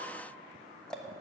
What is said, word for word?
(no speech)